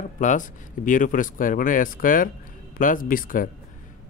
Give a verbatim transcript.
plus B এর উপর square মানে এ স্কোয়ার প্লাস বি স্কোয়ার